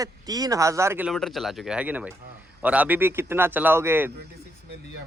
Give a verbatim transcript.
तीन हजार किलोमीटर चला चुके हैं, है कि ना भाई? हाँ। और अभी भी कितना चलाओगे? छब्बीस में लिया